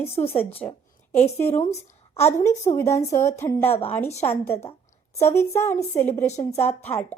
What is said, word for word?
सुसज्ज AC rooms, आधुनिक सुविधांसह थंडावा आणि शांतता, चवीचा आणि सेलिब्रेशनचा थाट